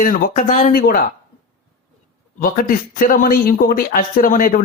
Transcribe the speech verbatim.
నేను ఒక్కదానిని కూడా ఒకటి స్థిరమని ఇంకొకటి అస్థిరమనేటువంటి